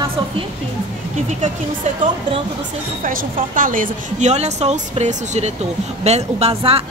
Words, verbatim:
A Sofia quinze, que fica aqui no setor branco do Centro Fashion Fortaleza. E olha só os preços, diretor. O bazar